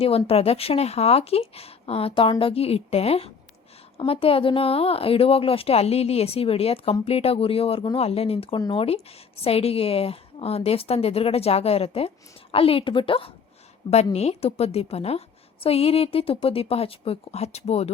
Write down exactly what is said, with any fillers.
ಒಂದು ಪ್ರದಕ್ಷಿಣೆ ಹಾಕಿ ತೊಗೊಂಡೋಗಿ ಇಟ್ಟೆ. ಮತ್ತು ಅದನ್ನು ಇಡುವಾಗಲೂ ಅಷ್ಟೇ ಅಲ್ಲಿ ಇಲ್ಲಿ ಎಸಿಬೇಡಿ, ಅದು ಕಂಪ್ಲೀಟಾಗಿ ಉರಿಯೋವರೆಗೂ ಅಲ್ಲೇ ನಿಂತ್ಕೊಂಡು ನೋಡಿ ಸೈಡಿಗೆ ದೇವಸ್ಥಾನದ ಎದುರುಗಡೆ ಜಾಗ ಇರುತ್ತೆ ಅಲ್ಲಿ ಇಟ್ಬಿಟ್ಟು ಬನ್ನಿ ತುಪ್ಪದ ದೀಪನ. ಸೊ ಈ ರೀತಿ ತುಪ್ಪದ ದೀಪ ಹಚ್ಚಬೇಕು ಹಚ್ಬೋದು.